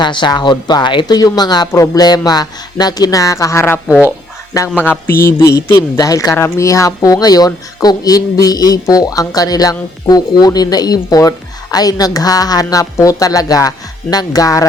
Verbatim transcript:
sasahod pa. Ito yung mga problema na kinakaharap po ng mga P B A team dahil karamihan po ngayon kung N B A po ang kanilang kukunin na import ay naghahanap po talaga ng guarantee